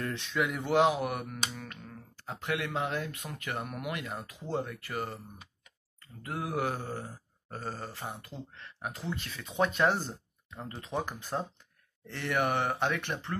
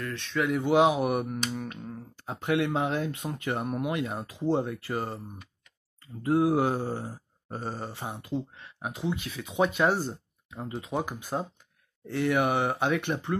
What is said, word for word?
je suis allé voir, euh, après les marais, il me semble qu'à un moment, il y a un trou avec euh, deux... Euh, euh, enfin, un trou. Un trou qui fait trois cases, un, deux, trois, comme ça. Et euh, avec la plume,